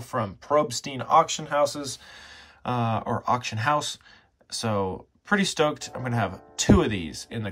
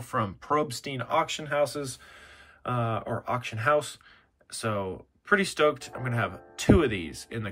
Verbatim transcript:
from Probstein Auction Houses, uh, or Auction House. So pretty stoked. I'm going to have two of these in the